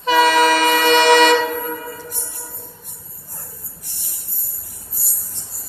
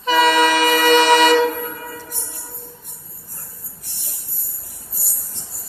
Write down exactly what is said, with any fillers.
(no speech)